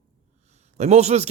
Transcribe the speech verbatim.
Like most of us